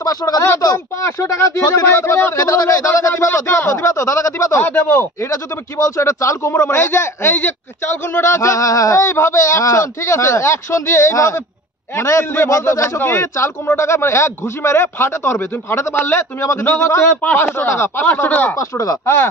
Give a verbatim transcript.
তো পাঁচশো টাকা দিবা তো পাঁচশো টাকা দিয়ে দেব দাদা দিবা তো দিবা তো দিবা তো দাদা দিবা তো হ্যাঁ দেব এটা যে তুমি কি বলছো এটা চাল কুমড়ো মানে এই যে এই যে চাল কুমড়োটা আছে এইভাবে অ্যাকশন ঠিক আছে অ্যাকশন দিয়ে এইভাবে মানে তুমি বলতে চাইছো কি চাল কুমড়োটাকে মানে এক ঘুষি মেরে ফাটাতে পারবে তুমি ফাটাতে পারলে তুমি আমাকে দিবা পাঁচশো টাকা পাঁচশো টাকা পাঁচশো টাকা হ্যাঁ